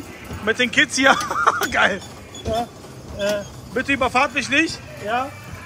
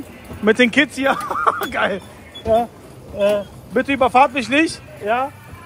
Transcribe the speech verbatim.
Mit den Kids hier. Geil. Ja. Äh, bitte überfahrt mich nicht. Ja.